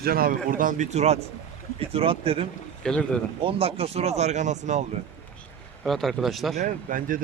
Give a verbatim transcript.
Can abi buradan bir tur at. Bir tur at dedim. Gelir dedim. on dakika sonra zarganasını al be. Evet arkadaşlar. Ne? Bence de